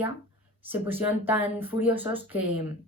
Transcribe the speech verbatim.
se pusieron tan furiosos que